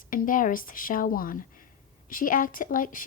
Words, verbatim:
embarrassed Xiao Wan. She acted like she